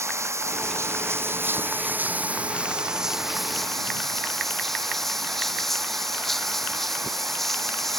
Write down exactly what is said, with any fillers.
(no speech)